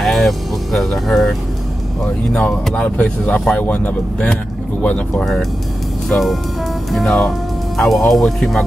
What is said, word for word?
have because of her. Or, you know, a lot of places I probably wouldn't have been if it wasn't for her. So, you know, I will always keep my